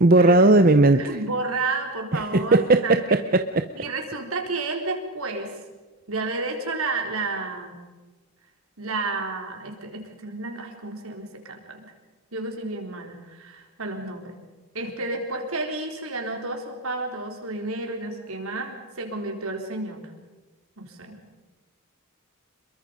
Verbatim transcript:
Borrado de mi mente. Borrado, por favor, totalmente. Y resulta que él después de haber hecho la, la, la, este, este, este, la- ay, ¿cómo se llama ese cantante? Yo que soy bien mala para los nombres. Este, después que él hizo y ganó toda su fama, todo su dinero y no sé qué más, se convirtió al Señor. No sé.